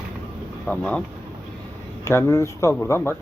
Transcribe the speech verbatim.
Tamam. Kendini tut al buradan bak.